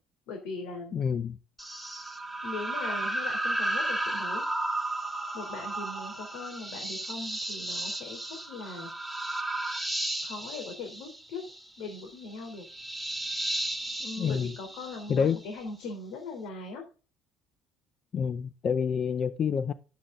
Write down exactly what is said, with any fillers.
Bởi vì là ừ. nếu mà hai bạn không còn mất được chuyện đấy, một bạn thì muốn có con, một bạn thì không, thì nó sẽ rất là khó để có thể bước tiếp bền vững với nhau được. Ừ, ừ. Bởi vì có con là một cái hành trình rất là dài á. Ừ. Tại vì nhiều khi là